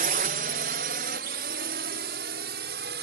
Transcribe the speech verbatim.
(no speech)